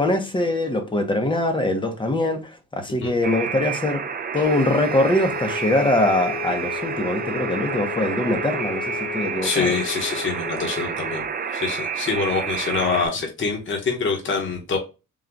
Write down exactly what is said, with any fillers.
Con ese lo pude terminar, el dos también, así que me gustaría hacer todo un recorrido hasta llegar a, a los últimos, ¿viste? Creo que el último fue el Doom Eternal, no sé si estoy equivocado. Sí, sí, sí, sí, me encantó ese Doom también. Sí, sí, sí, bueno, vos mencionabas Steam. En Steam creo que está en top